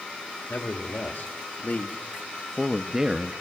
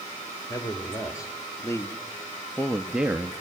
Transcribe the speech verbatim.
Nevertheless, Lee, full of daring,